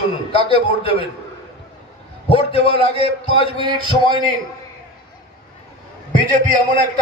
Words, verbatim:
কাকে ভোট দেবেন? ভোট দেওয়ার আগে পাঁচ মিনিট সময় নিন। বিজেপি এমন একটা